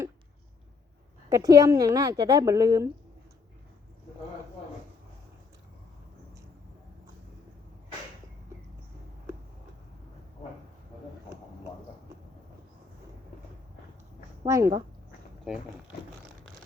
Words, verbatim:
กระเทียมอย่างน่าจะได้บ่ลืมว่าอย่างก็